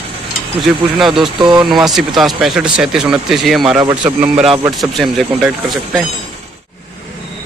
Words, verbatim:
मुझे पूछना दोस्तों नवासी पचास पैंसठ सैंतीस उनतीस, ये हमारा व्हाट्सअप नंबर, आप व्हाट्सअप से हमसे कॉन्टैक्ट कर सकते हैं।